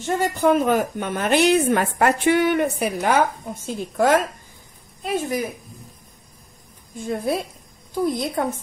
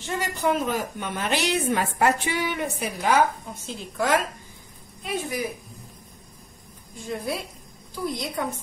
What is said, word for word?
Je vais prendre ma maryse, ma spatule, celle-là en silicone, et je vais, je vais touiller comme ça.